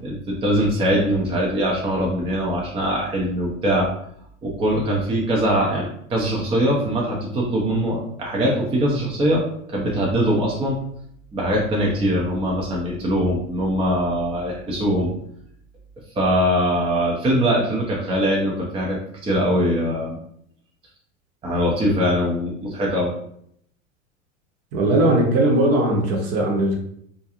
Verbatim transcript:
أنت لازم تساعدني ومش عارف إيه عشان أهرب من هنا وعشان أحقق حلمي وبتاع. وكل كان في كذا يعني كذا شخصية في المتحف بتطلب منه حاجات، وفي كذا شخصية كانت بتهددهم أصلا بحاجات تانية كتير، إن هم مثلا يقتلوهم، إن هم يحبسوهم. فالفيلم لا الفيلم كان خيال علمي وكان فيه حاجات كتيرة قوي يعني لطيفة يعني ومضحكة أوي. والله لو هنتكلم برضه عن شخصية عن